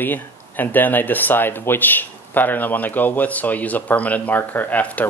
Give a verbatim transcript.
and then I decide which pattern I want to go with, so I use a permanent marker after